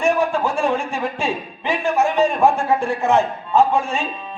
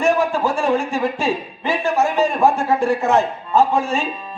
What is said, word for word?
தேவத்து பொந்தலை ஒழித்து விட்டு மீண்டும் மறைவேறி பார்த்துக் கொண்டிருக்கிறாய். அப்பொழுது